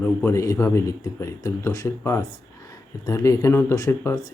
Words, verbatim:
আমরা উপরে এভাবে লিখতে পারি। তাহলে দশের পাঁচ, তাহলে এখানেও দশের পাঁচ,